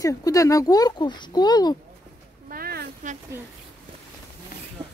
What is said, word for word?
Куда? На горку? В школу? Мам, смотри.